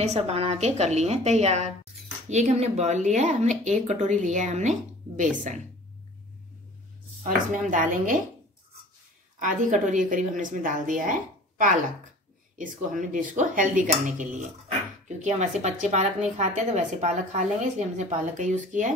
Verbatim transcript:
ये सब बना के कर लिए हैं तैयार। ये हमने बॉल लिया है, हमने एक कटोरी लिया है हमने बेसन, और इसमें हम डालेंगे आधी कटोरी के करीब हमने इसमें डाल दिया है पालक। इसको हमने डिश को हेल्दी करने के लिए, क्योंकि हम वैसे बच्चे पालक नहीं खाते तो वैसे पालक खा लेंगे, इसलिए हमने पालक का यूज किया है।